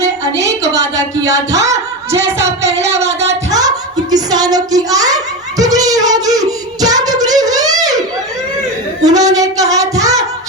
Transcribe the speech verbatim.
अनेक वादा किया था, जैसा पहला वादा था कि किसानों की आय दुगनी होगी, क्या दुगनी हुई? उन्होंने कहा था